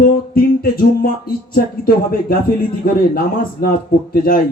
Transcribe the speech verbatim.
তো তিনটে জুম্মা ইচ্ছাকৃতভাবে গাফিলতি করে নামাজ না পড়তে যায়।